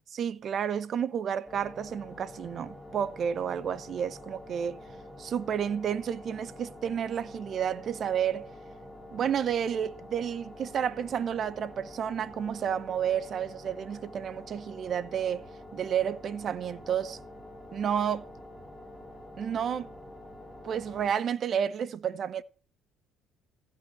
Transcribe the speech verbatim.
Sí, claro, es como jugar cartas en un casino, póker o algo así, es como que súper intenso y tienes que tener la agilidad de saber, bueno, del, del qué estará pensando la otra persona, cómo se va a mover, ¿sabes? O sea, tienes que tener mucha agilidad de, de leer pensamientos, no, no, pues realmente leerle su pensamiento.